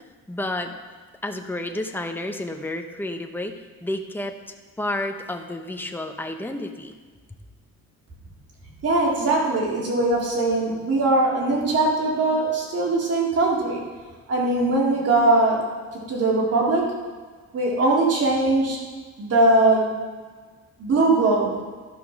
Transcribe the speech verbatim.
but as great designers in a very creative way, they kept part of the visual identity. Yeah, exactly. It's a way of saying we are a new chapter, but still the same country. I mean, when we got to, to the Republic, we only changed the blue globe.